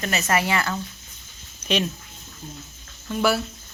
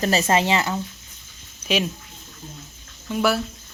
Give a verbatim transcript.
จนไหนใส่เนี่ยเอาเทนมึงเบิ้ง